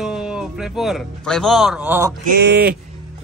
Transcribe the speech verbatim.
Flavor. Flavor, oke. Okay.